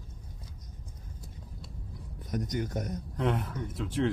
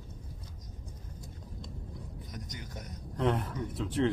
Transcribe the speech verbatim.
사진 찍을까요? 아, 좀 찍어줘.